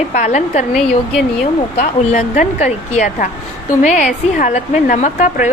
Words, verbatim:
पालन करने योग्य नियमों का उल्लंघन किया था। तुम्हें ऐसी हालत में नमक का प्रयोग